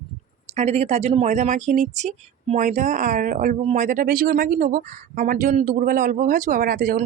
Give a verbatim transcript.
আর এদিকে তার জন্য ময়দা মাখিয়ে নিচ্ছি। ময়দা আর অল্প ময়দাটা বেশি করে মাখিয়ে নেবো, আমার জন্য দুপুরবেলা অল্প ভাজবো, আবার রাতে যখন